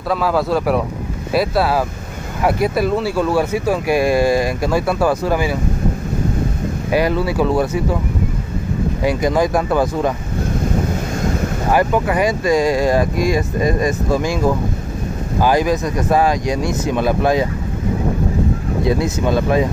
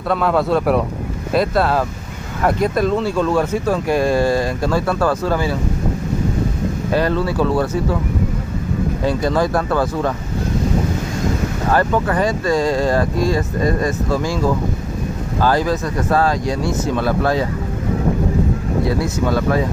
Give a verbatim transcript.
Otra más basura, pero esta, aquí está el único lugarcito en que, en que no hay tanta basura, miren. Es el único lugarcito en que no hay tanta basura. Hay poca gente aquí, es, es, es domingo. Hay veces que está llenísima la playa. Llenísima la playa.